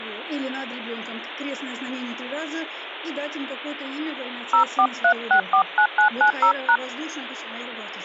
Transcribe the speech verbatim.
Или над ребенком крестное знамение три раза и дать им какое-то имя во имя Отца и Сына и Святого Духа. Вот хайра воздушно, это самое ругательство.